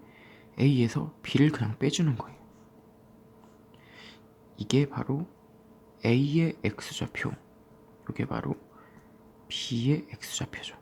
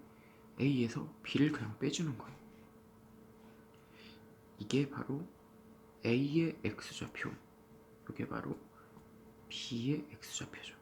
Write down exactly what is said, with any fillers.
A에서 B를 그냥 빼주는 거예요. 이게 바로 A의 X좌표, 이게 바로 B의 X좌표죠.